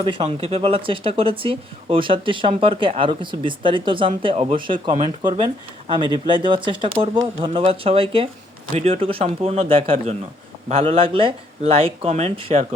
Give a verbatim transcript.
আমি সংক্ষেপে বলার চেষ্টা করেছি। ঔষধটির সম্পর্কে আরও কিছু বিস্তারিত জানতে অবশ্যই কমেন্ট করবেন, আমি রিপ্লাই দেওয়ার চেষ্টা করব। ধন্যবাদ সবাইকে ভিডিওটুকু সম্পূর্ণ দেখার জন্য। ভালো লাগলে লাইক, কমেন্ট, শেয়ার করুন।